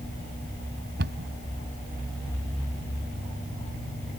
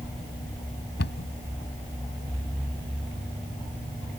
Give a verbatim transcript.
(no speech)